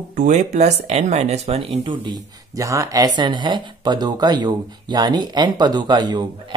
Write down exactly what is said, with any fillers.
To A plus N minus one into D, जहां S N है पदों का योग यानी एन पदों का योग।